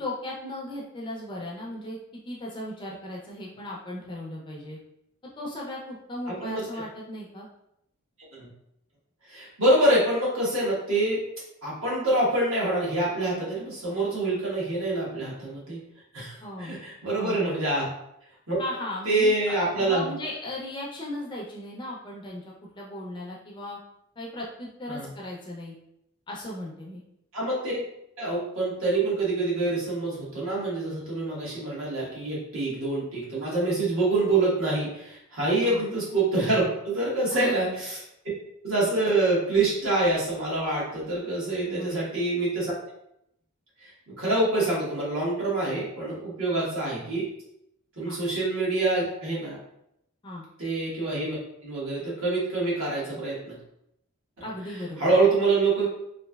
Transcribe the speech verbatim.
डोक्यात न घेतलेलाच बरा ना, म्हणजे किती त्याचा विचार करायचा हे पण आपण ठरवलं पाहिजे. तर तो सगळ्यात उत्तम उपाय आपणच असं आहे. वाटत नाही का? हं. बरोबर आहे. पण मग कसं आहे ना, ते आपण तर ऑफेंड नाही होणार हे आपल्या हातात आहे. पण समोरचं होईल का नाही हे नाही ना आपल्या हातामध्ये. हो. बरोबर आहे ना, बरोबर. म्हणजे आ मग हां, हां. म्हणजे ते आपल्याला ब म्हणजे अ, रिएक्शनच द्यायची नाही ना आपण त्यांच्या कुठल्या बोलण्याला किंवा काही प्रत्युत्तरच हां. करायचं नाही, असं म्हणते मी. हां, मग ते अहो, पण तरी पण कधी-कधी गैरसमज होतो ना, म्हणजे जसं तुम्ही मगाशी म्हणाल्या, की एक टिक, दोन टिक, तर माझा मेसेज बघून बोलत नाही. हाही एक हां. तिथं स्कोप तयार होतो. तर कसं आहे ना, ते असं क्लिष्ट आहे असं मला वाटतं. तर कसं आहे बरं. त्याच्यासाठी मी तर सांगेन खरा उपाय सांगतो तुम्हाला लाँग टर्म आहे, पण उपयोगाचा आहे, की तुम्ही हां, सोशल मीडिया आहे ना, हां. ते किंवा हे मेसेजिंग वगैरे तर कमीत कमी करायचा प्रयत्न करा. अगदी बरोबर. हळू-हळू तुम्हाला लोकं